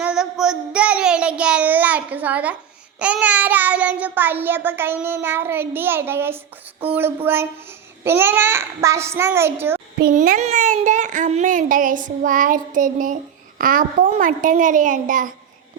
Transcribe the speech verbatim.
പുതിയൊരു വീഡിയോക്ക് എല്ലാവർക്കും സ്വാഗതം. ഞാൻ രാവിലെ വെച്ച് പല്ലിയപ്പോൾ കഴിഞ്ഞ് ഞാൻ റെഡി ആയിട്ടൊക്കെ സ്കൂളിൽ പോകാൻ. പിന്നെ ഞാൻ ഭക്ഷണം കഴിച്ചു. പിന്നെ എൻ്റെ അമ്മയുണ്ട കൈസ് വാരത്തിന് ആപ്പവും മട്ടൻ കറിയും ഉണ്ടാ.